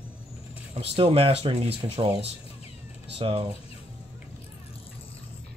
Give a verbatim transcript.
I'm still mastering these controls, so